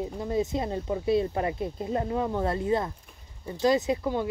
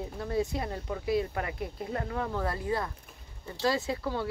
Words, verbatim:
No me decían el por qué y el para qué, que es la nueva modalidad. Entonces es como que